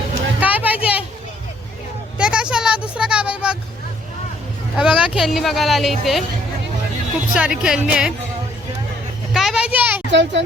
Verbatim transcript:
काय पाहिजे ते कशाला दुसरा काय पाहिजे बघ. बघा खेळणी बघायला आली इथे खूप सारी खेळणी आहेत. काय पाहिजे चल चल